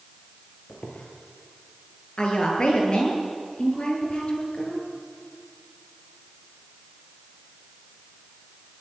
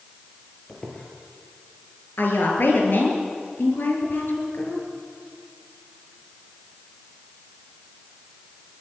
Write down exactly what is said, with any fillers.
"Are you afraid of men?" inquired the Patchwork Girl.